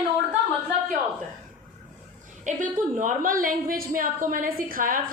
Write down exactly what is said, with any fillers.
Node का मतलब क्या होता है, एक बिल्कुल नॉर्मल लैंग्वेज में आपको मैंने सिखाया था।